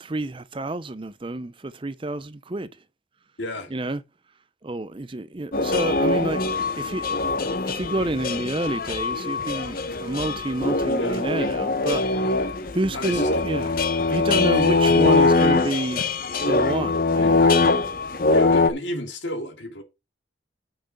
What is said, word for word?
three thousand of them for three thousand quid. Yeah. You know, or you know, so I mean, like if you if you got in in the early days, you'd be a multi multi millionaire now. But who's going to, you know, you don't know which one is going to be the one. And even still, like people